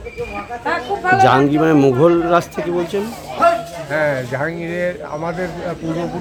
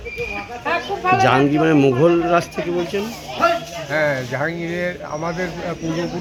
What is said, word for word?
জাহাঙ্গীর মানে মুঘল রাজ থেকে বলছেন? হ্যাঁ, জাহাঙ্গীরের আমাদের পূর্বপুরুষ